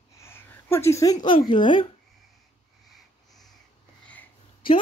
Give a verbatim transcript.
What do you think, Logie Lou?